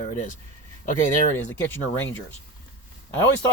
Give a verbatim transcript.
There it is. Okay, there it is, the Kitchener Rangers. I always thought